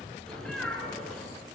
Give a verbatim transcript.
(no speech)